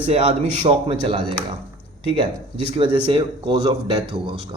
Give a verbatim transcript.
से आदमी शॉक में चला जाएगा, ठीक है, जिसकी वजह से कॉज ऑफ डेथ होगा उसका।